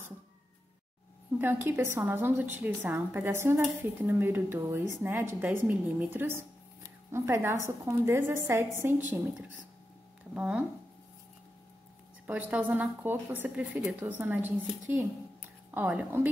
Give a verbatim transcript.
Então, aqui, pessoal, nós vamos utilizar um pedacinho da fita número dois, né, de dez milímetros, um pedaço com dezessete centímetros, tá bom? Você pode estar usando a cor que você preferir. Eu tô usando a jeans aqui, olha, um